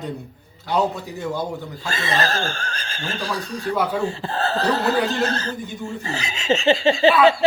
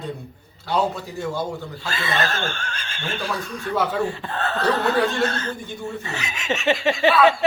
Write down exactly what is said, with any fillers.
આવો પતિદેવ આવો, તમે થાકેલા હશો, હું તમારી શું સેવા કરું એવું મને હજી લગી કોઈ કીધું નથી.